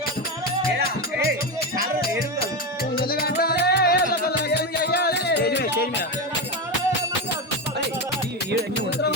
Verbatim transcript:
stage మీద